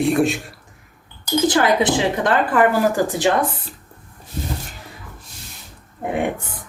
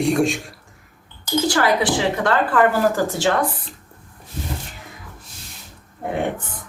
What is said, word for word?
İki kaşık. İki çay kaşığı kadar karbonat atacağız. Evet.